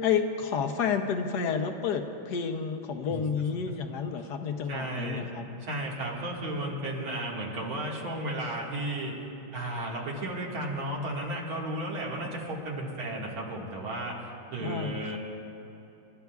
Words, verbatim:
ไอ้ขอแฟนเป็นแฟน แล้วเปิดเพลงของวงนี้ อย่างงั้นเหรอครับ ในจังใชหวะ่ นั้นเหรอครับ? ใช่ครับ ก็คือมันเป็น อ่า เหมือนกับว่าช่วงเวลาที่ อ่า เราไปเที่ยวด้วยกันเนาะ ตอนนั้นน่ะก็รู้แล้วแหละว่าน่าจะคบกันเป็นแฟนอะครับผม แต่ว่าคือ อา